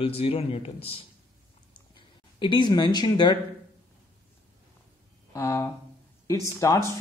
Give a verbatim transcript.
zero newtons. It is mentioned that uh, it starts